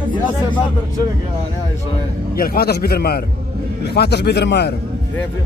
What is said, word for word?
يا سي ما درت لك انا عايش. يا الخاطرش بيدر مار الخاطرش بيدر مار